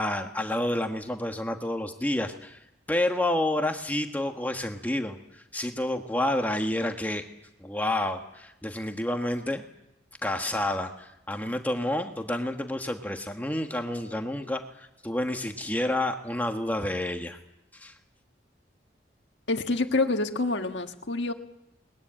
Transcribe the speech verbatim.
al lado de la misma persona todos los días. Pero ahora sí todo coge sentido, sí todo cuadra y era que, wow, definitivamente casada. A mí me tomó totalmente por sorpresa. Nunca, nunca, nunca tuve ni siquiera una duda de ella. Es que yo creo que eso es como lo más curioso.